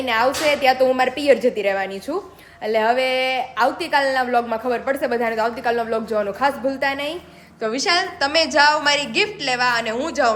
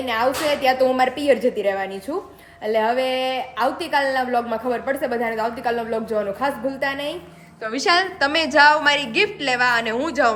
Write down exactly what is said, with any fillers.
ને આવશે ત્યાં તો હું મારા પિયર જતી રહેવાની છું. એટલે હવે આવતીકાલના વ્લોગમાં ખબર પડશે બધાને, તો આવતીકાલનો વ્લોગ જોવાનું ખાસ ભૂલતા નહીં. તો વિશાલ, તમે જાઓ મારી ગિફ્ટ લેવા અને હું જાઉં